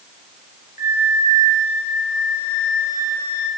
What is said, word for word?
(no speech)